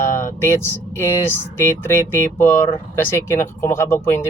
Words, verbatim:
uh, T H S, T three, T four kasi kinaka- kumakabog po yung